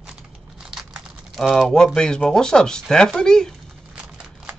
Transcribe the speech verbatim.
Uh, what baseball? What's up, Stephanie?